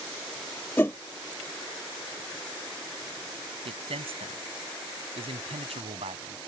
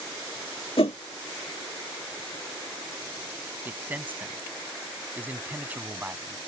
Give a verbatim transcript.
Its dense fence is impenetrable by them.